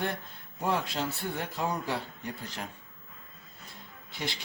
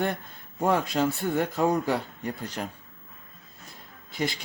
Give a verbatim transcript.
Bu akşam size kavurga yapacağım. Keşke